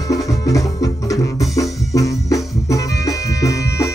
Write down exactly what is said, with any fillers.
(no speech)